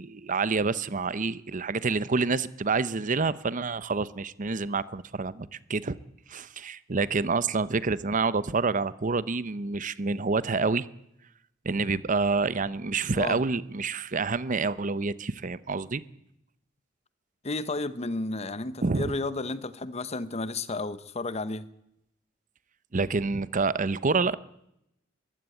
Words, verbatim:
العاليه، بس مع ايه الحاجات اللي كل الناس بتبقى عايز تنزلها، فانا خلاص ماشي ننزل معاكم نتفرج على الماتش كده. لكن اصلا فكره ان انا اقعد اتفرج على كوره دي مش من هواتها قوي، لان بيبقى يعني مش في اه اول مش في اهم اولوياتي، فاهم قصدي؟ ايه طيب، من يعني انت ايه الرياضة اللي انت بتحب مثلا تمارسها او تتفرج عليها؟ لكن كالكوره لا.